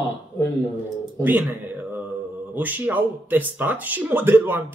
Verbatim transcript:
În, în... Bine, uh, rușii au testat și modelul anterior.